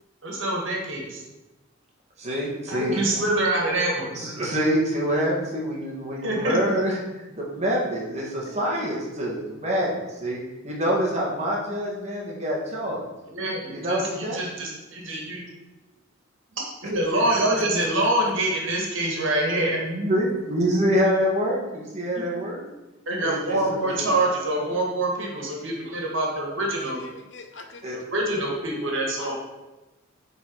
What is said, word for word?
Let's know in that case. See, see. You can slither out of that one. See, see what happens? See, when you, when you learn the method, it's a science to the madness, see? You notice how my judge, man, they got charged. Yeah, you just, you just, just, you just, you, the law, y'all just elongating this case right here. You see how that works? You see how that works? They got more and more charges on more and more people, so we forget about the original, the original people that's on.